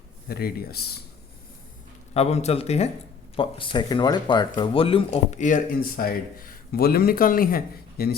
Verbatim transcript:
Radius. अब हम चलते हैं सेकंड वाले पार्ट पर, volume of air inside. Volume निकालनी है, यानी